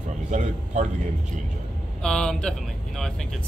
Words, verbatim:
from? Is that a part of the game that you enjoy? Um, definitely. You know, I think it's